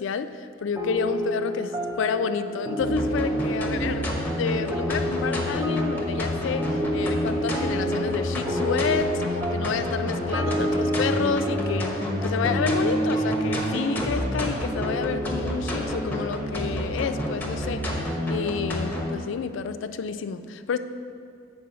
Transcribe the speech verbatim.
pero yo quería un perro que fuera bonito. Entonces fue de que, a ver, de, lo voy a comprar a alguien donde ya sé eh, de cuántas generaciones de Shih Tzu es, que no vaya a estar mezclado de otros perros y que, que se vaya a ver bonito, o sea, que sí crezca y que se vaya a ver como un Shih Tzu, como lo que es, pues no sé. Y pues sí, mi perro está chulísimo. Pero